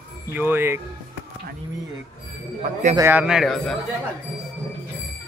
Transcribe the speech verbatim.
यो एक आणि मी एक पत्त्यांचा यार नाही ठेवायचा.